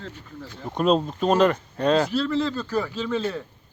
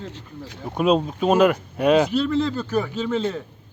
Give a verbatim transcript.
Bükülmez ya. Bükülme, büktüm onları. He. yirmili büküyor, yirmili.